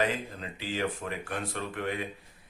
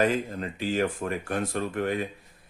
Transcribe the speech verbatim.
અને TF four એ ઘન સ્વરૂપે હોય છે.